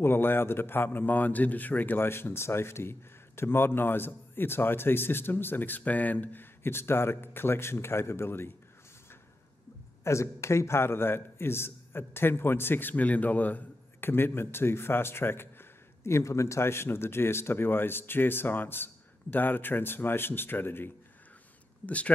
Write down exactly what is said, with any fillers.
will allow the Department of Mines Industry Regulation and Safety to modernise its I T systems and expand its data collection capability. As a key part of that is a ten point six million dollars commitment to fast-track the implementation of the G S W A's Geoscience Data Transformation Strategy. The